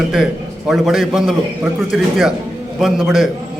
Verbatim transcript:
అంటే వాళ్ళు పడే ఇబ్బందులు ప్రకృతి రీత్యా ఇబ్బంది పడే